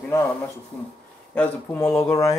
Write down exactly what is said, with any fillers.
You know, I'm not your Puma. It has the Puma logo right here.